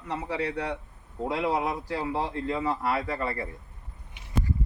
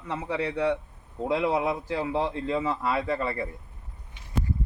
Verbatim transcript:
നമുക്കറിയാം ഇത് കൂടുതൽ വളർച്ച ഉണ്ടോ ഇല്ലയോ എന്ന് ആദ്യത്തെ കളയ്ക്ക് അറിയാം.